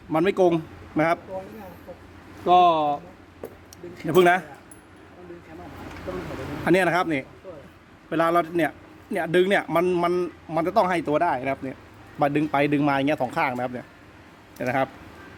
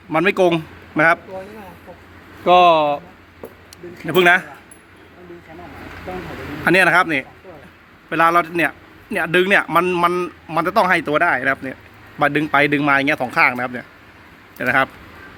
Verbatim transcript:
มันไม่โกงนะครับก็อย่าพึ่งนะอันนี้นะครับนี่เวลาเราเนี่ยเนี่ยดึงเนี่ยมันมันมันจะต้องให้ตัวได้นะครับเนี่ยมาดึงไปดึงมาอย่างเงี้ยสองข้างนะครับเนี่ยนะครับ